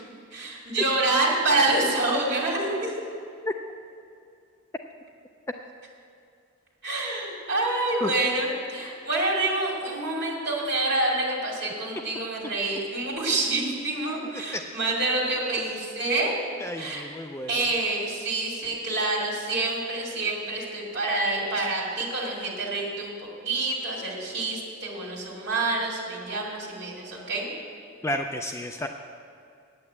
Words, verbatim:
Llorar para desahogar. Ay, bueno. Bueno, Remo, un momento muy agradable que pasé contigo. Me reí muchísimo, más de lo que pensé. Ay, sí, muy bueno. Eh, sí, sí, claro. Siempre, siempre estoy para, para ti cuando la gente reírte un poquito, hacer chistes, buenos o malos, me llamas y me dices, ¿ok? Claro que sí, está